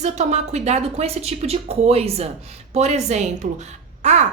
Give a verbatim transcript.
precisa tomar cuidado com esse tipo de coisa. Por exemplo, ah,